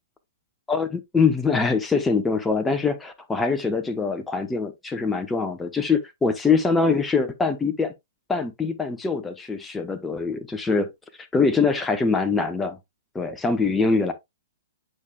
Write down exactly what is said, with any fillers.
哦，嗯，哎，谢谢你这么说了，但是我还是觉得这个环境确实蛮重要的。就是我其实相当于是半逼变半逼半就的去学的德语，就是德语真的是还是蛮难的，对，相比于英语来。